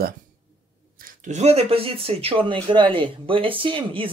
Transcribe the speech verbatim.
То есть в этой позиции черные играли бэ семь и